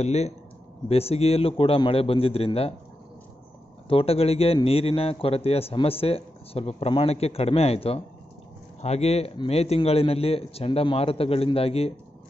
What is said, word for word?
ಇಲ್ಲಿ ಬೇಸಿಗೆಯಲ್ಲೂ ಕೂಡ ಮಳೆ ಬಂದಿದ್ದರಿಂದ ತೋಟಗಳಿಗೆ ನೀರಿನ ಕೊರತೆಯ ಸಮಸ್ಯೆ ಸ್ವಲ್ಪ ಪ್ರಮಾಣಕ್ಕೆ ಕಡಿಮೆ ಆಯಿತು. ಹಾಗೆ ಮೇ ತಿಂಗಳಿನಲ್ಲಿ ಚಂಡಮಾರುತಗಳಿಂದಾಗಿ